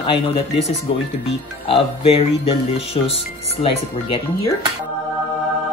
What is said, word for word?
I know that this is going to be a very delicious slice that we're getting here.